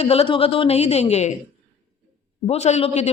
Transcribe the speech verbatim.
गलत होगा तो वो नहीं देंगे। बहुत सारे लोग कहते